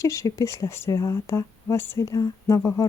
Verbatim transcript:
тільки після свята Василя Нового